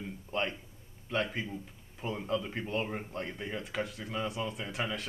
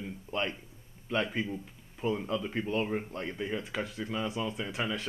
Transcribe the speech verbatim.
like black people pulling other people over, like if they hear the Country six nine song saying turn that shit